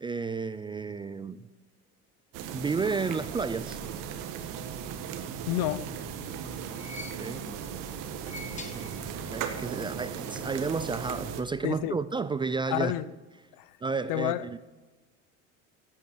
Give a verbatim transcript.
Eh, ¿vive en las playas? No. Hay, hay demasiadas. No sé qué Sí, más sí. preguntar porque ya, A ya. ver, A ver, te voy a... eh,